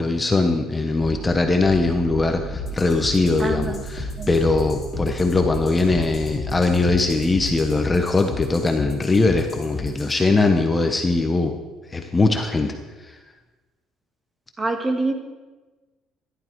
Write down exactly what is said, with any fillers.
Lo hizo en, en el Movistar Arena y es un lugar reducido, digamos. Pero, por ejemplo, cuando viene, ha venido A C D C o los Red Hot que tocan en River, es como que lo llenan y vos decís, uh, es mucha gente. Ay, qué lindo.